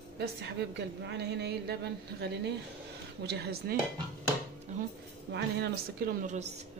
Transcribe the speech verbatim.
بس يا حبيب قلبي معانا هنا ايه اللبن غليناه وجهزناه اهو. معانا هنا نص كيلو من الرز،